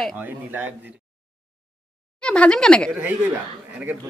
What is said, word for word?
ভাজিম কেনেকে